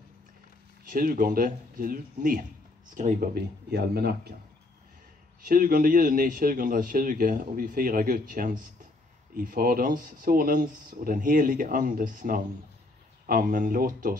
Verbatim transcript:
tjugonde juni skriver vi i almanackan. tjugonde juni tjugohundratjugo och vi firar gudstjänst i Faderns, Sonens och den helige Andes namn. Amen. Låt oss